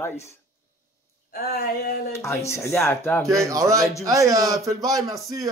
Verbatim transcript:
Nice. Ah, yeah, ah, il s'est allé à la table. Ok, alright. Hey, euh, Phil Veil, merci.